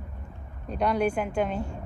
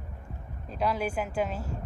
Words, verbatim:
You don't listen to me.